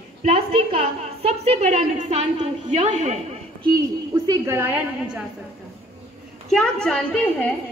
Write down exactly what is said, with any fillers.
Plastic का सबसे बड़ा नुकसान तो यह है कि उसे गलाया नहीं जा सकता। क्या आप जानते हैं